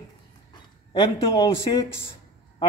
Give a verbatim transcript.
M two oh six